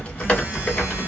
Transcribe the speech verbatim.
(no speech)